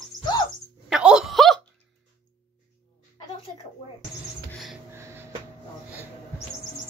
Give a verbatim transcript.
Oh! I don't think it works.